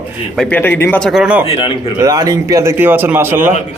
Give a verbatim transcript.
ভাই পেয়ারটা কি ডিম বাচ্চা করানো? রানিং পেয়ার দেখতেই পাচ্ছেন মাশাআল্লাহ।